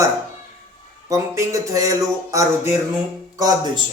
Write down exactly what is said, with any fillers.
Pumping થયેલું આ રુધિરનું કદ છે.